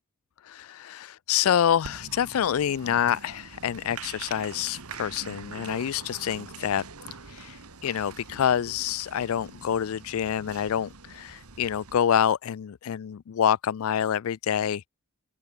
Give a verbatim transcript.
So, definitely not an exercise person, and I used to think that, you know, because I don't go to the gym and I don't, you know, go out and and walk a mile every day